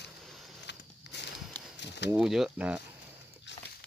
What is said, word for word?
โอ้โหเยอะนะ